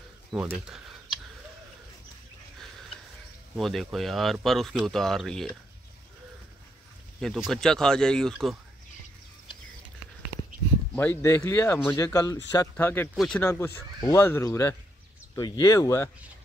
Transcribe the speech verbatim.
वो देख, वो देखो यार, पर उसके उतार रही है। ये तो कच्चा खा जाएगी उसको। भाई देख लिया, मुझे कल शक था कि कुछ ना कुछ हुआ ज़रूर है, तो ये हुआ है।